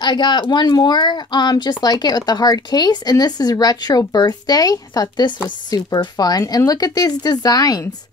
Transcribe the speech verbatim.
I got one more um, just like it with the hard case, and this is Retro Birthday. I thought this was super fun. And look at these designs.